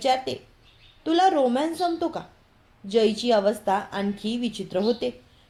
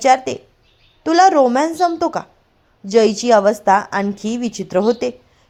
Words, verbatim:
विचारते, तुला रोमॅन्स जमतो का? जयची अवस्था आणखी विचित्र होते.